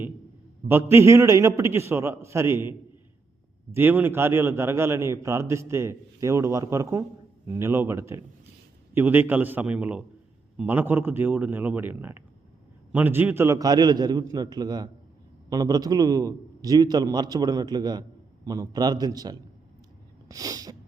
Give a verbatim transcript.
భక్తిహీనుడు అయినప్పటికీ సొర సరే దేవుని కార్యాలు జరగాలని ప్రార్థిస్తే దేవుడు వారి కొరకు నిలవబడతాడు. ఈ ఉదయకాల సమయంలో మన కొరకు దేవుడు నిలబడి ఉన్నాడు. మన జీవితంలో కార్యాలు జరుగుతున్నట్లుగా, మన బ్రతుకులు జీవితాలు మార్చబడినట్లుగా మనం ప్రార్థించాలి.